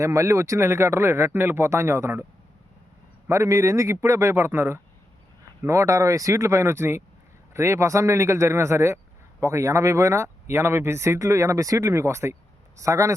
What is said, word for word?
నేను మళ్ళీ వచ్చిన హెలికాప్టర్లో రిటర్న్ వెళ్ళిపోతా అని చెబుతున్నాడు. మరి మీరు ఎందుకు ఇప్పుడే భయపడుతున్నారు? నూట అరవై సీట్లు పైన వచ్చినాయి. రేపు అసెంబ్లీ ఎన్నికలు జరిగినా సరే ఒక ఎనభై పోయినా ఎనభై సీట్లు ఎనభై సీట్లు మీకు వస్తాయి. సగానికి